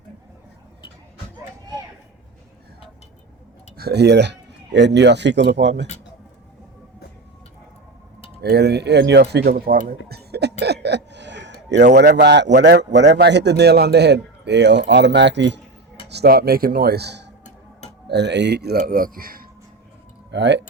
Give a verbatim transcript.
Yeah, in your fecal department. In, in your fecal department. You know, whatever I whatever whatever I hit the nail on the head, they'll automatically start making noise. And, and look, look. All right.